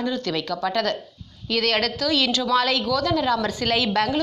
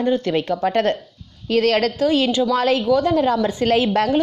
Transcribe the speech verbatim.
நிறுத்தி வைக்கப்பட்டது. இதையடுத்து இன்று மாலை கோதண்டராமர் சிலை பெங்களூரு